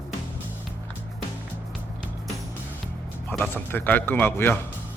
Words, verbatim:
바닥 상태 깔끔하고요.